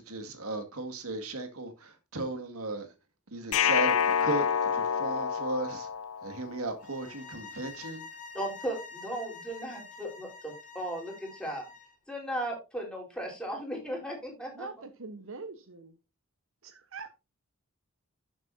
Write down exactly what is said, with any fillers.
Just uh, Coach said Shanko told him uh, he's excited to cook, to perform for us at Hear Me Out Poetry Convention. Don't put, don't, do not put, the, oh, look at y'all. Do not put no pressure on me right now. Not the convention.